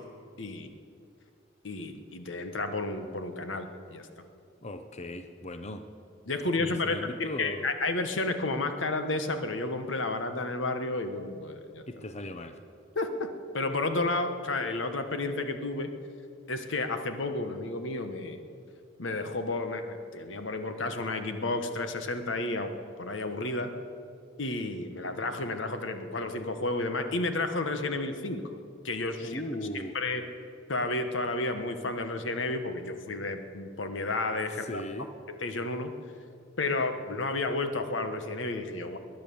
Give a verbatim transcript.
y, y, y te entra por un, por un canal y ya está. Ok, bueno. Y es curioso, pero es decir que hay, hay versiones como más caras de esa, pero yo compré la barata en el barrio y bueno, pues ya y está. Te salió mal. Pero por otro lado, o sea, la otra experiencia que tuve es que hace poco un amigo mío me, me dejó por, me, tenía por ahí por casa una Xbox trescientos sesenta ahí, por ahí aburrida, y me la trajo y me trajo tres, cuatro o cinco juegos y demás, y me trajo el Resident Evil cinco, que yo siempre, uh. siempre toda, la vida, toda la vida muy fan del Resident Evil, porque yo fui de, por mi edad de sí. PlayStation uno, pero no había vuelto a jugar al Resident Evil y dije yo, wow.